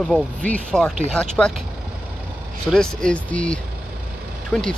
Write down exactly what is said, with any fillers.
Volvo V forty hatchback. So this is the twenty